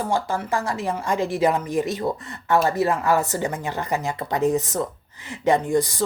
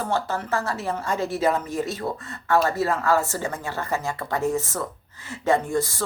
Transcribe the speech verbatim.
semua tantangan yang ada di dalam Yerikho, Allah bilang Allah sudah menyerahkannya kepada Yosua. Dan Yosua